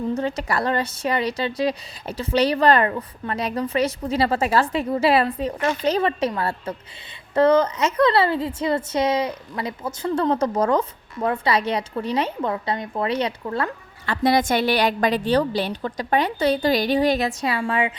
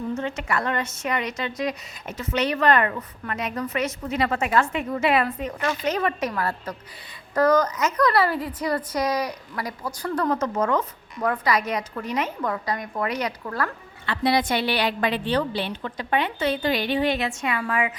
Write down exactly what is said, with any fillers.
সুন্দর একটা কালার আসছে। আর এটার যে একটা ফ্লেভার, মানে একদম ফ্রেশ পুদিনা পাতা গাছ থেকে উঠে আনছি, ওটার ফ্লেভারটাই মারাত্মক। তো এখন আমি দিচ্ছি হচ্ছে মানে পছন্দ মতো বরফ। বরফটা আগে অ্যাড করি নাই, বরফটা আমি পরেই অ্যাড করলাম। আপনারা চাইলে একবারে দিয়েও ব্লেন্ড করতে পারেন। তো এই তো রেডি হয়ে গেছে আমার